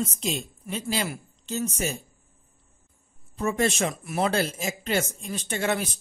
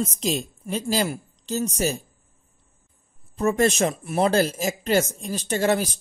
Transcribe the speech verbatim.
Kinski, nickname Kinsey, profession model, actress, Instagram